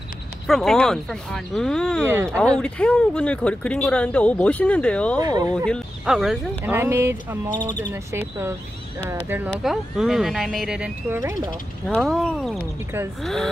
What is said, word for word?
From on. From on. 음, yeah, 어, 우리 태영군을 그린 거라는데, 오, 멋있는데요. 아, resin? And oh. I made a mold in the shape of uh, their logo, mm. and then I made it into a rainbow. Oh. Because. Uh,